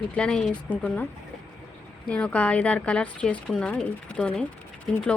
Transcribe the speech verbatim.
ఇట్లానే చేసుకుంటున్నా నేను ఒక ఐదారు కలర్స్ చేసుకున్నా ఇతోనే ఇంట్లో